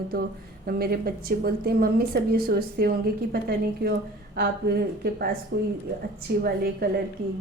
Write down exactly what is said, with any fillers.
तो मेरे बच्चे बोलते हैं, मम्मी सब ये सोचते होंगे कि पता नहीं क्यों आपके पास कोई अच्छी वाले कलर की